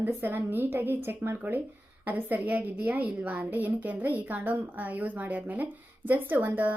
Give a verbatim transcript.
ಒಂದು ಸಲ ನೀಟಾಗಿ ಚೆಕ್ ಮಾಡ್ಕೊಳ್ಳಿ ಅದು ಸರಿಯಾಗಿದೆಯಾ ಇಲ್ವಾ ಅಂದರೆ. ಏನಕ್ಕೆ ಅಂದರೆ ಈ ಕಾಂಡೋಮ್ ಯೂಸ್ ಮಾಡಿ ಆದಮೇಲೆ ಜಸ್ಟ್ ಒಂದು